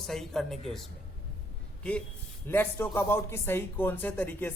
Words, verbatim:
सही करने के उसमें कि लेट्स टॉक अबाउट कि सही कौन से तरीके से